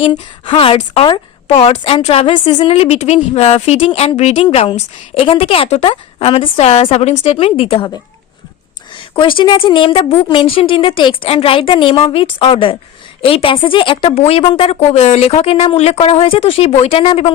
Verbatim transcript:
in herds or pods and travel seasonally between uh, feeding and breeding grounds. এখান থেকে এতটা আমাদের supporting statement দিতে হবে। কোয়েশ্চেনে আছে name the book mentioned in the text and write the name of its order. এই প্যাসেজে একটা বই এবং তার লেখকের নাম উল্লেখ করা হয়েছে, তো সেই বইটার নাম এবং